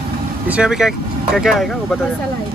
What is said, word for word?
इसमें अभी क्या क्या क्या आएगा वो बता दो।